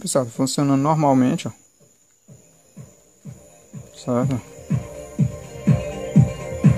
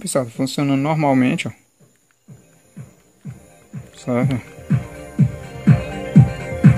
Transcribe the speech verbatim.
Pessoal, funciona normalmente, ó. Certo?